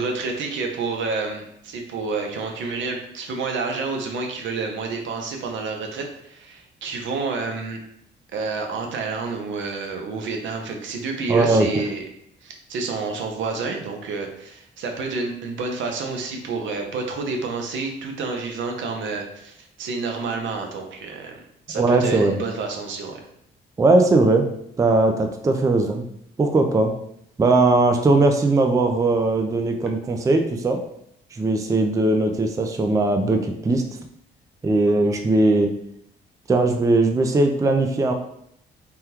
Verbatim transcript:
retraités qui, pour, euh, pour, euh, qui ont accumulé un petit peu moins d'argent, ou du moins qui veulent moins dépenser pendant leur retraite, qui vont euh, euh, en Thaïlande ou euh, au Vietnam. Fait que ces deux pays-là, ah, okay. c'est sont, sont voisins, donc euh, ça peut être une, une bonne façon aussi pour euh, pas trop dépenser tout en vivant comme c'est euh, normalement. Donc euh, ça ouais, peut être une vrai. bonne façon aussi, ouais. Ouais, c'est vrai. T'as, t'as tout à fait raison. Pourquoi pas? Ben, je te remercie de m'avoir euh, donné comme conseil tout ça. Je vais essayer de noter ça sur ma bucket list. Et euh, je vais, tiens, je vais, je vais essayer de planifier un,